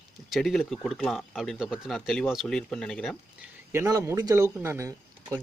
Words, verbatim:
செடிகளுக்கு கொடுக்கலாம் அப்படின்றத பற்றி நான் தெளிவாக சொல்லியிருப்பேன்னு நினைக்கிறேன். என்னால் முடிஞ்ச அளவுக்கு நான்